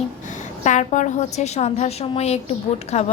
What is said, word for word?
তারপর হচ্ছে সন্ধ্যার সময় একটু বুট খাবো।